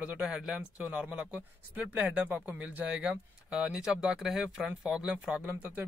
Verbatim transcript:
जोटा हेडलैम्प्स जो नॉर्मल आपको स्प्लिट प्ले हेडलैम्प आपको मिल जाएगा। नीचे आप देख रहे हैं front fog lamp, fog lamp